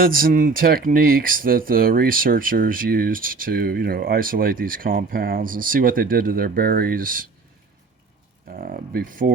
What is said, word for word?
methods and techniques that the researchers used to, you know, isolate these compounds and see what they did to their berries uh, before